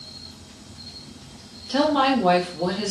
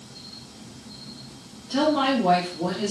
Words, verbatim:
Tell my wife what has